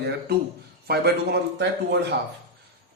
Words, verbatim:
To, five by two का मतलब होता है टू एंड हाफ।